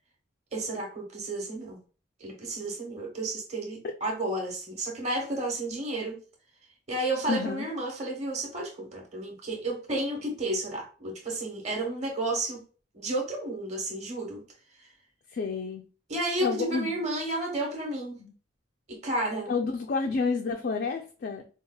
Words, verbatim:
Esse era que precisa ser meu. Ele precisa ser meu. Eu preciso ter ele agora, assim. Só que na época eu tava sem dinheiro. E aí eu falei pra minha Uhum. irmã, eu falei, viu, você pode comprar pra mim? Porque eu tenho que ter esse oráculo. Tipo assim, era um negócio de outro mundo, assim, juro. Sei. E aí É eu o, pedi pra minha o- irmã e ela deu pra mim. E, é cara, o dos Guardiões da Floresta?